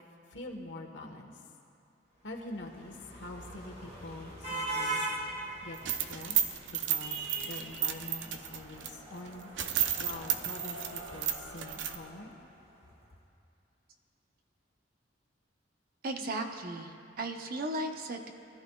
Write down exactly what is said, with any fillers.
feel more balanced. Have you noticed how city people sometimes get stressed because their environment is always on, while province people stay at home? Exactly. I feel like cit-